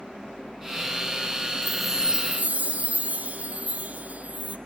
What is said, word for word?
(no speech)